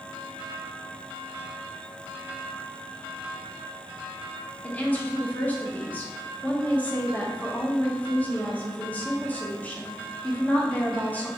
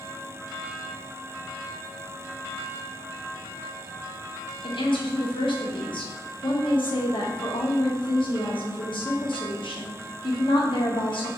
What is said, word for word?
In answer to the first of these, one may say that for all your enthusiasm for the simple solution, you cannot thereby